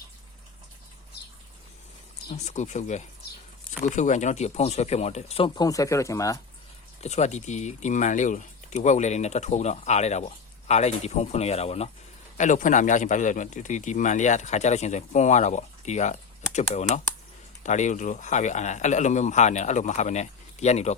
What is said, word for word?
စကူဖြုတ်ခဲ့စကူဖြုတ်ကန်ကျွန်တော်ဒီဖုံးဆွဲဖြုတ်မှာအဆုံးဖုံးဆွဲဖြုတ်တဲ့အချိန်မှာတချို့ကဒီဒီဒီမန်လေးကိုဒီဝက်ကိုလည်းနဲ့တွတ်ထိုးတော့အားလိုက်တာပေါ့အားလိုက်ရင်ဒီဖုံးဖွင့်လို့ရတာပေါ့နော်အဲ့လိုဖွင့်တာများချင်းဘာဖြစ်လဲဒီဒီမန်လေးကတစ်ခါကြားလို့ချင်းဆိုပွန်းသွားတာပေါ့ဒီကကျွတ်ပဲပေါ့နော်ဒါလေးတို့ဟာပြအဲ့လိုအဲ့လိုမျိုးမဟာနဲ့အဲ့လိုမဟာပဲနဲ့ဒီကနေတော့